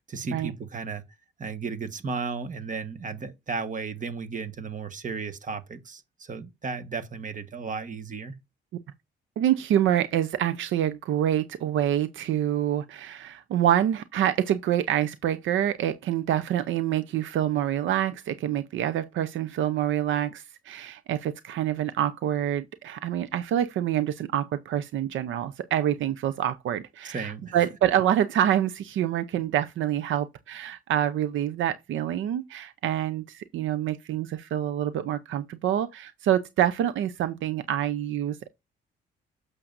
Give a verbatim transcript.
to see Right. people kinda, uh, get a good smile, and then at th that way, then we get into the more serious topics. So that definitely made it a lot easier. Yeah. I think humor is actually a great way to one, ha it's a great icebreaker. It can definitely make you feel more relaxed. It can make the other person feel more relaxed. If it's kind of an awkward I mean, I feel like for me, I'm just an awkward person in general, so everything feels awkward. Same. But but a lot of times, humor can definitely help, uh, relieve that feeling and, you know, make things feel a little bit more comfortable. So it's definitely something I use